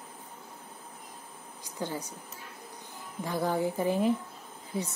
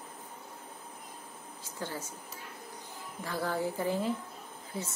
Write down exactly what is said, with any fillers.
इस तरह से धागा आगे करेंगे, फिर